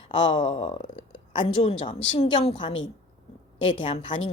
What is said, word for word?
어, 안 좋은 점, 신경과민에 대한 반응